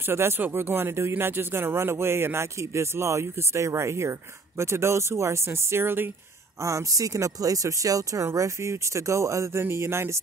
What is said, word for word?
So that's what we're going to do. You're not just going to run away and not keep this law. You can stay right here. But to those who are sincerely um, seeking a place of shelter and refuge to go other than the United States,